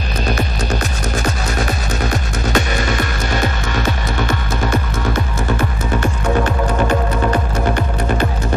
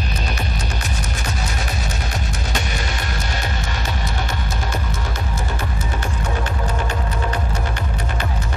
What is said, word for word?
(no speech)